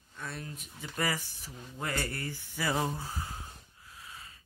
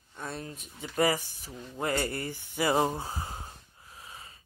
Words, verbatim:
and the best way, so